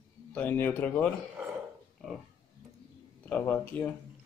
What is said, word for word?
Está em neutro agora. Ó. Travar aqui, ó.